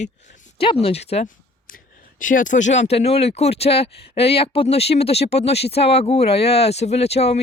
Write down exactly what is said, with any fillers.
Dziabnąć chcę. Dzisiaj otworzyłam ten ul i kurczę, jak podnosimy, to się podnosi cała góra. Jezu, wyleciało mi